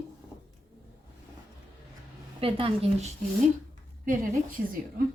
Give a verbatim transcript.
beden genişliğini vererek çiziyorum.